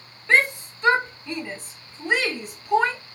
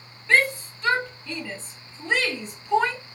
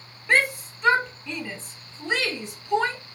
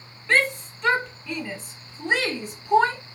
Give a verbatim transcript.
Mister Enos, please point